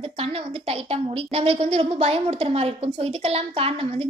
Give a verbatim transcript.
கண்ணை வந்து டைட்டா மூடி நம்மளுக்கு வந்து ரொம்ப பயமுறுத்துற மாதிரி இருக்கும். ஸோ இதுக்கெல்லாம் காரணம் வந்து